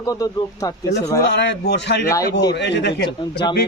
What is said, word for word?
কত রূপ থাকতেছে ভাই, লাইট এই যে দেখেন